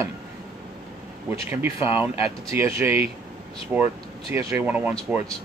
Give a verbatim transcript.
which can be found at the T S J Sport, T S J one oh one Sports